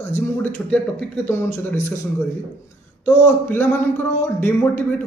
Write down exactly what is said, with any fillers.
आज मुझे गोटे छोटिया टॉपिक तुम सहित डिस्कशन करी तो पिला मानकर डिमोटिवेट